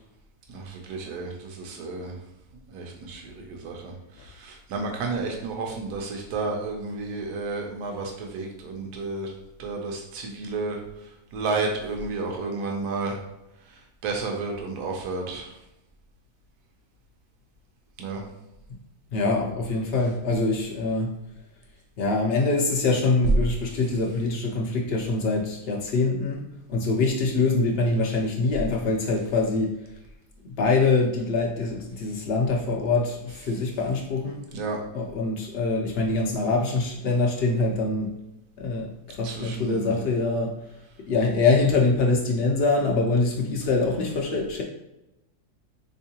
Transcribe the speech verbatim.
Ach, wirklich, ey, das ist äh, echt eine schwierige Sache. Na, man kann ja echt nur hoffen, dass sich da irgendwie äh, mal was bewegt und äh, da das zivile Leid irgendwie auch irgendwann mal besser wird und aufhört. Ja. Ja, auf jeden Fall. Also ich, äh, ja, am Ende ist es ja schon, besteht dieser politische Konflikt ja schon seit Jahrzehnten und so richtig lösen wird man ihn wahrscheinlich nie, einfach weil es halt quasi beide die, dieses, dieses Land da vor Ort für sich beanspruchen. Ja. Und äh, ich meine, die ganzen arabischen Länder stehen halt dann äh, krass zu der Sache ja, ja eher hinter den Palästinensern, aber wollen sich mit Israel auch nicht verschlechtern.